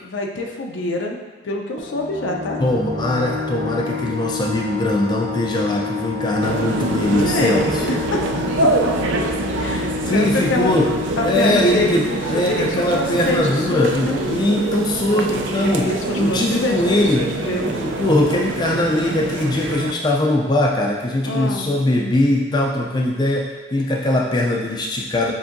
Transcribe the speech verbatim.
Vai ter fogueira, pelo que eu soube já, tá? Tomara, tomara que aquele nosso amigo grandão esteja lá, que eu vou encarnar muito bem no céu. Sim, ficou. É, ele, é, aquela perna dura. Então sou, não, não tive com ele. Porra, eu quero encarnar nele aquele dia que a gente estava no bar, cara, que a gente começou a beber e tal, trocando ideia, ele com aquela perna dele esticada.